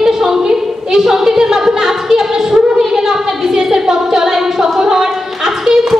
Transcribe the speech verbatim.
একটা সংকেত, এই সংকেতের মাধ্যমে আজকে আপনার শুরু হয়ে গেল আপনার বিসিএস এর পথ চলা এবং সফল হওয়ার। আজকে